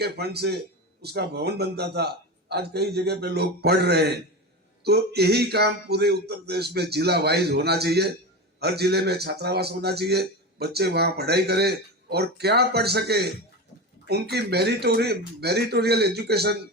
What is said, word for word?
के फंड से उसका भवन बनता था, आज कई जगह पे लोग पढ़ रहे हैं। तो यही काम पूरे उत्तर प्रदेश में जिला वाइज होना चाहिए। हर जिले में छात्रावास होना चाहिए, बच्चे वहाँ पढ़ाई करें और क्या पढ़ सके उनकी मेरिटोरी मेरिटोरियल एजुकेशन